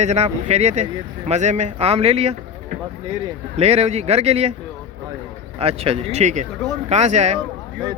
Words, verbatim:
जनाब खैरियत है, मज़े में। आम ले लिया? बस ले रहे हैं। ले रहे हो जी? घर के लिए? अच्छा जी, ठीक है। कहाँ से आए?